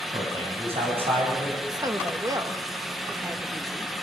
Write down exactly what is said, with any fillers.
So just outside of it. So they will.